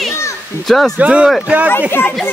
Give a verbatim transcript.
Just Go, do it.